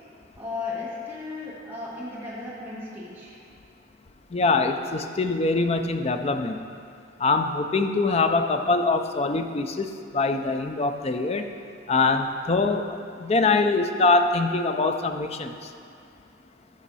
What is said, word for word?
or is still uh, in the development stage? Yeah, it's still very much in development. I'm hoping to have a couple of solid pieces by the end of the year, and though then I'll start thinking about submissions.